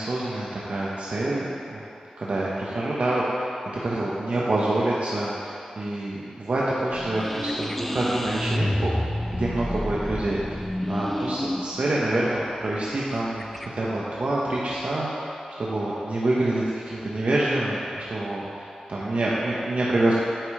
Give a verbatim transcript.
осознанная такая цель, м, когда я прихожу, да, вот это как-то вот не опозориться. И бывает такое, что я просто выхожу на вечеринку, где много будет людей, а, ну, с, с целью, наверное, вот провести там хотя бы два-три часа, чтобы вот не выглядеть каким-то невежливым, что там меня, м- меня привез